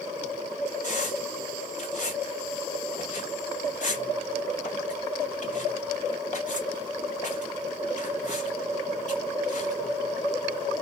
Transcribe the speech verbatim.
(no speech)